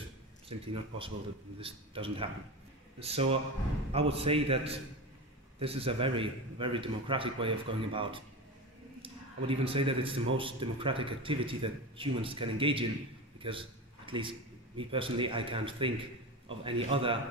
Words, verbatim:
simply not possible that this doesn't happen. So I would say that this is a very, very democratic way of going about. I would even say that it's the most democratic activity that humans can engage in, because at least me personally, I can't think of any other